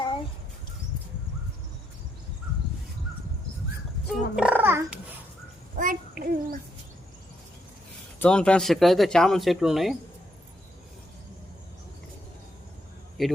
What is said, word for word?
చూడండి ఫ్రెండ్స్, ఇక్కడైతే చామంతి చెట్లు ఉన్నాయి.